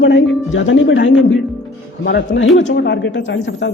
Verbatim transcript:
बढ़ाएंगे, ज़्यादा नहीं बढ़ाएंगे भीड़, हमारा इतना ही बच्चों का टारगेट है, चालीस से पचास